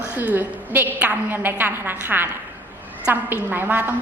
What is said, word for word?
คือเด็กการเงินในการธนาคารจำเป็นไหมว่าต้อง